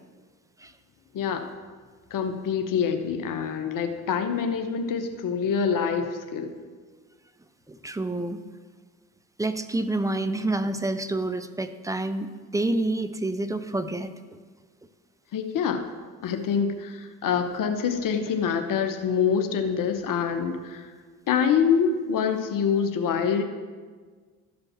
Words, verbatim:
Yeah, completely agree. And like time management is truly a life skill. True. Let's keep reminding ourselves to respect time daily. It's easy to forget. Yeah, I think uh, consistency matters most in this, and time once used wi-